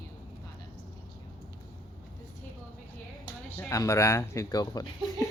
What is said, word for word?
Amara thì cậu